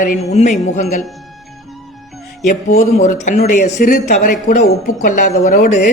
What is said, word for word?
உண்மை முகங்கள். எப்போதும் ஒரு தன்னுடைய சிறு தவறை கூட ஒப்புக்கொள்ளாதவரோடு